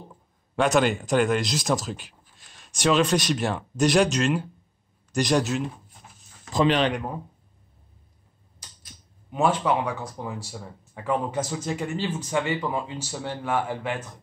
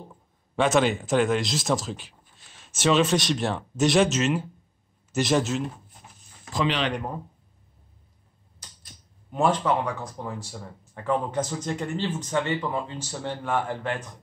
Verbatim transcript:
Mais attendez, attendez, attendez, juste un truc. Si on réfléchit bien, déjà d'une, déjà d'une, premier élément, moi je pars en vacances pendant une semaine. D'accord? Donc la Salty Academy, vous le savez, pendant une semaine, là, elle va être